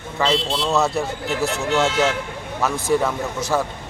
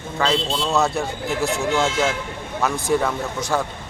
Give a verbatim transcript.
প্রায় পনেরো হাজার থেকে ষোলো হাজার মানুষের আমরা প্রসাদ